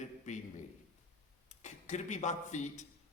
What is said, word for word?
Could it be me? C- could it be my feet?